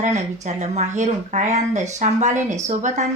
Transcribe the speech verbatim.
विचारलं. माहेरून काय आणलं? शांबालेने सोबत आणलं